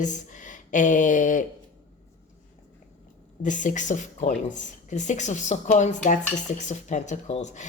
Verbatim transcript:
is uh, the Six of Coins. The Six of Coins, that's the Six of Pentacles.